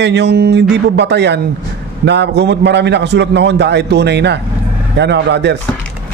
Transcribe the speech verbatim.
Yung hindi po batayan na kumot marami nakasulat na Honda ay tunay na. Yan mga brothers.